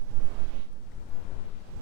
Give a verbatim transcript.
(no speech)